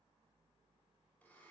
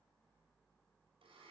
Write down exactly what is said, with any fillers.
(no speech)